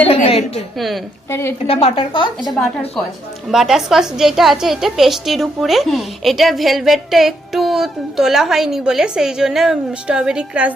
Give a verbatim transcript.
এটা বাটারস্কচ, এটা butterscotch butterscotch যেটা আছে এটা পেস্ট্রির উপরে। এটা ভেলভেটটা একটু তোলা হয়নি বলে সেই জন্য স্ট্রবেরি ক্রাশ